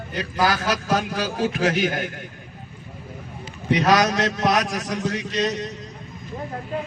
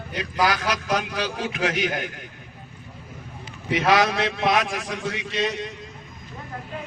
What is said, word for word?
एक ताकत बनकर उठ रही है। बिहार में पांच असेंबली के